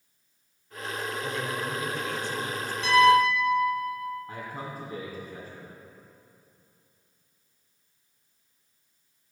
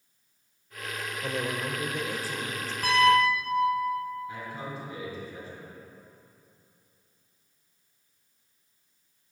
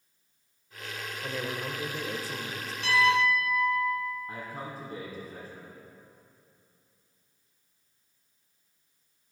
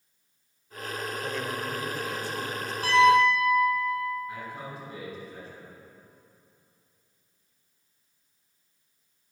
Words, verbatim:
And they were going to the inn tonight. I have come today to fetch her.